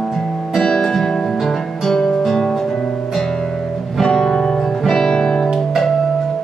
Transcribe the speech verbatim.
(no speech)